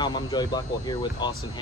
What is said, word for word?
I'm Joey Blackwell here with Austin